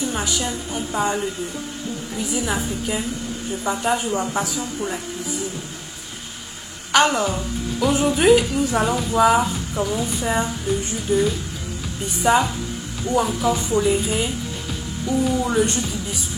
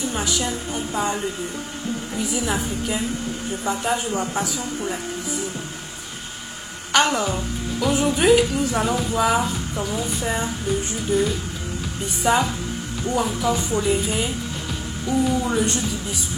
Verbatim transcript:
Sur ma chaîne, on parle de cuisine africaine. Je partage ma passion pour la cuisine. Alors, aujourd'hui, nous allons voir comment faire le jus de bissap ou encore foléré ou le jus d'hibiscus.